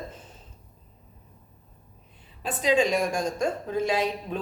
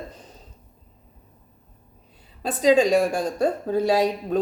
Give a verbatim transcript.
mustard yellow അകത്ത് ഒരു light blue